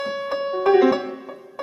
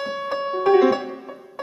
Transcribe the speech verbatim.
(no speech)